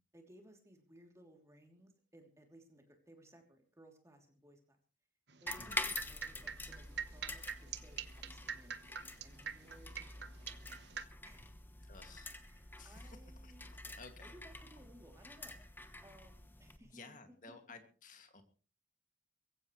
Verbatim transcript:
They gave us these weird little rings, in at least in the gr- they were separate, girls' class and boys' class. They would give these rings that were gonna be promised to stay abstinent and married. Ugh. I Okay. maybe that could be illegal. I don't know. Um, Yeah. No. I. Oh.